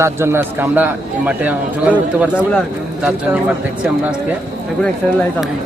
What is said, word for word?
তার জন্য আজকে আমরা এই মাঠে অংশগ্রহণ করতে পারছি, তার জন্য মাঠ দেখছি আমরা আজকে।